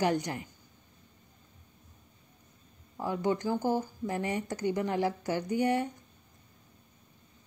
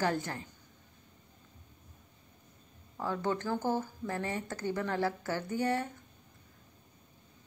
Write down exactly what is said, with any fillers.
गल जाएं। और बोटियों को मैंने तकरीबन अलग कर दिया है।